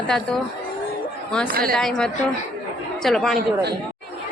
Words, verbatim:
હતા તો મસ્ત ટાઈમ હતો. ચલો પાણી પીવડાવો.